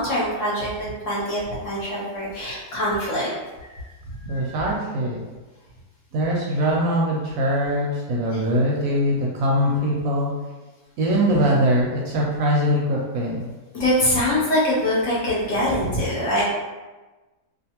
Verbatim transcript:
long-term project with plenty of potential for conflict. Precisely. There's drama with church, the community, the common people, even the weather. It's surprisingly gripping. That sounds like a book I could get into. I